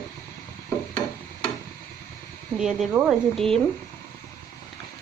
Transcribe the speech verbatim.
দিয়ে দেব এই যে ডিম।